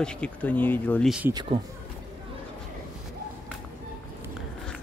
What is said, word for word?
Кто не видел лисичку?